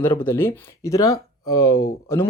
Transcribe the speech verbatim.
ಸಂದರ್ಭದಲ್ಲಿ ಇದರ ಅನುಮತಿ